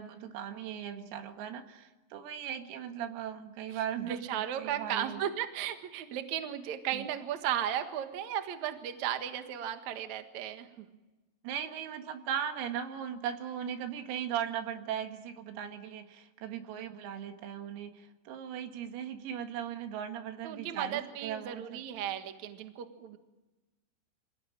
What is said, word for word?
वो तो काम ही यही है बेचारों का ना। तो वही है कि मतलब अ, कई बार उनमें से बेचारों बच्चे भी का काम भागने लग लेकिन मुझे कहीं न वो सहायक होते हैं या फिर बस बेचारे जैसे वहाँ खड़े रहते हैं? नहीं, नहीं मतलब काम है ना वो उनका तो उन्हें कभी कहीं दौड़ना पड़ता है किसी को बताने के लिए, कभी कोई बुला लेता है उन्हें। तो वही चीज़ें हैं कि मतलब उन्हें दौड़ना पड़ता तो है उनकी बेचारे मदद की भी तरह वो मतलब ज़रूरी है लेकिन जिनको उ